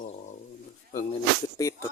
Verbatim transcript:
เบิ่งในนี้คือติด